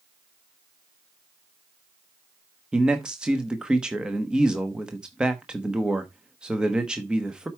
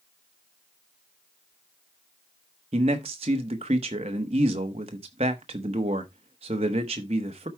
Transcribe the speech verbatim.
He next seated the creature at an easel with its back to the door, so that it should be the